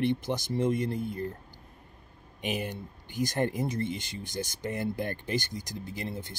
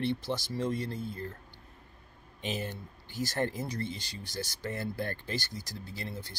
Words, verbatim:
thirty plus million a year. And he's had injury issues that span back basically to the beginning of his